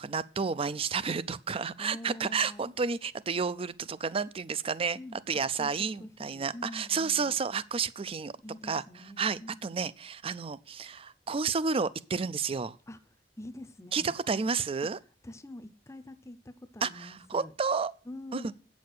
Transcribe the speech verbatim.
納豆を毎日食べるとか、うなんか本当に、あとヨーグルトとか、なんていうんですかね。あと野菜みたいな。あ、そうそうそう、発酵食品をとか。はい。あとね、あの、酵素風呂行ってるんですよ。あ、いいですね。聞いたことあります？私も一回だけ行ったことあります。本当？うん。